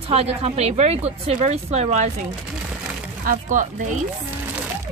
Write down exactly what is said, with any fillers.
Tiger Company. Very good too, very slow rising. I've got these.